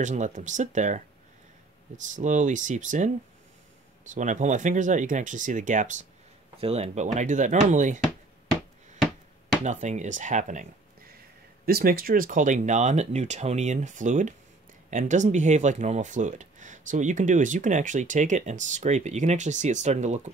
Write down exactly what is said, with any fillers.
and let them sit there, it slowly seeps in. So when I pull my fingers out, you can actually see the gaps fill in. But when I do that normally, nothing is happening. This mixture is called a non-Newtonian fluid, and it doesn't behave like normal fluid. So what you can do is you can actually take it and scrape it. You can actually see it starting to look